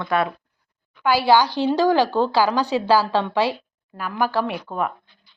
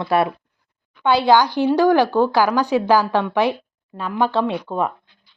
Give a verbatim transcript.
అవుతారు. పైగా హిందువులకు కర్మ సిద్ధాంతంపై నమ్మకం ఎక్కువ.